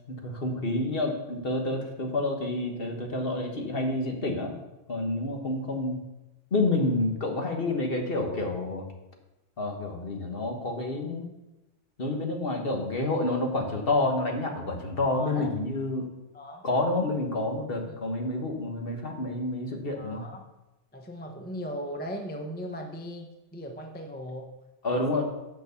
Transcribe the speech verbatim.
Không khí nhưng tớ tớ tớ follow thì tớ, tớ theo dõi chị hay đi diễn tỉnh lắm, còn nếu mà không không bên mình cậu có hay đi mấy cái kiểu kiểu ờ, kiểu gì nhỉ, nó có cái giống như bên nước ngoài kiểu cái hội nó nó quảng trường to, nó đánh nhạc ở quảng trường to, bên mình như có đúng không, bên mình có một đợt có mấy mấy vụ mấy, mấy phát mấy mấy sự kiện đúng không? Nói chung là cũng nhiều đấy, nếu như mà đi đi ở quanh Tây Hồ. Ờ đúng rồi.